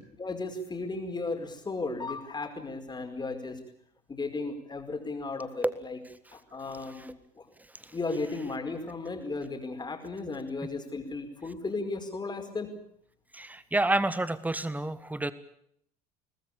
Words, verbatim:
You are just feeding your soul with happiness, and you are just getting everything out of it. Like, um, you are getting money from it, you are getting happiness, and you are just fulfill, fulfilling your soul as well. Yeah, I'm a sort of person who, who does